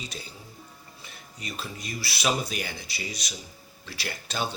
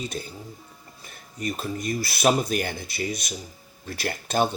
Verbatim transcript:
reading, you can use some of the energies and reject others.